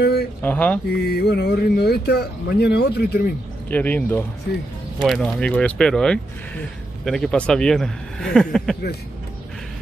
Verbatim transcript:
Ajá. Y bueno, voy rindo esta, mañana otro y termino. Qué lindo. Sí. Bueno, amigo, espero, ¿eh? Sí. Tenés que pasar bien. Gracias, gracias.